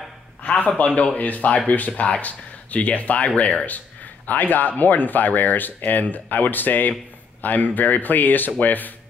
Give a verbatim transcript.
half a bundle is five booster packs, so you get five rares. I got more than five rares, and I would say I'm very pleased with